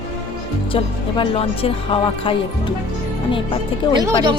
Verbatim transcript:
চলো এবার লঞ্চের হাওয়া খাই একটু, মানে এপার থেকে ওই পারে